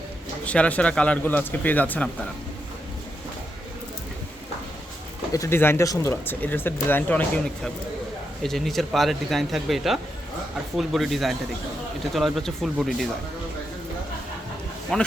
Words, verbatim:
সেরা সেরা কালারগুলো আজকে পেয়ে যাচ্ছেন আপনারা। এটা ডিজাইনটা সুন্দর আছে, এই ড্রেসের ডিজাইনটা অনেক ইউনিক থাকবে। এই যে নিচের পাড়ের ডিজাইন থাকবে এটা, আর ফুল বডি ডিজাইনটা দেখবেন, এটা চলে আসবে হচ্ছে ফুল বডি ডিজাইন, অনেক